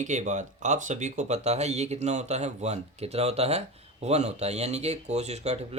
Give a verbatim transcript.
के बाद आप सभी को पता है ये कितना होता है वन, कितना होता है वन होता है, यानी कि कोस स्क्वायर